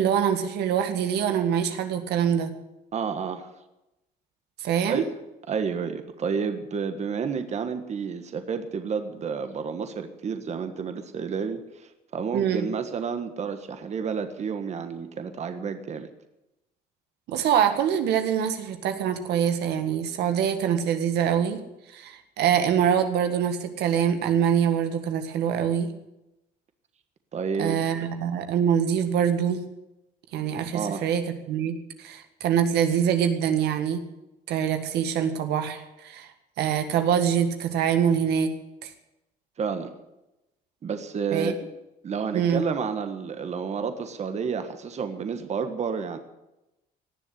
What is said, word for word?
اللي هو أنا مسافر لوحدي ليه وأنا معيش حد والكلام ده. اه اه. فاهم؟ طيب. ايوه ايوه. طيب بما انك يعني انت سافرت بلاد برا مصر كتير زي ما انت ما لسه قايله لي، فممكن امم مثلا ترشح لي بلد فيهم يعني كانت عاجباك جامد؟ بص، هو كل البلاد اللي أنا سافرتها كانت كويسة، يعني السعودية كانت لذيذة قوي. آه إمارات برضو نفس الكلام، ألمانيا برضو كانت حلوة قوي. طيب. آه المالديف برضو، يعني آخر اه. سفرية كانت هناك، كانت لذيذة جدا يعني، كريلاكسيشن كبحر، آه كبادجت كتعامل هناك. فعلا. بس آه، فاهم؟ لو هنتكلم مم. عن ال- الامارات والسعوديه حاسسهم بنسبه اكبر يعني